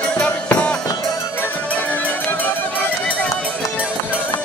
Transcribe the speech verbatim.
(no speech)